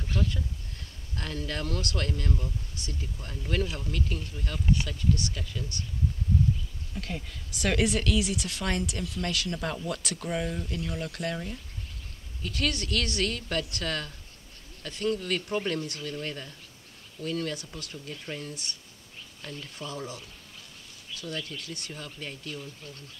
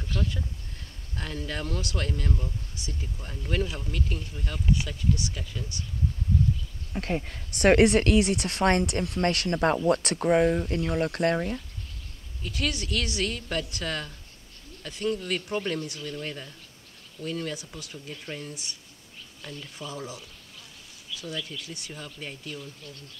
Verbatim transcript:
Agriculture, and I'm also a member of SIDICO, and when we have meetings we have such discussions. Okay, so is it easy to find information about what to grow in your local area? It is easy, but uh, I think the problem is with weather, when we are supposed to get rains and for how long, so that at least you have the idea on, on